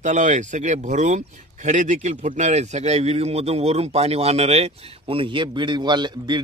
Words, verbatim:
तलाव आहे सगळे भरून खडे देखील फुटणार आहेत, सगळ्या विहिरीमधून वरून पाणी वाहणार आहे. म्हणून हे बीड वाले बीड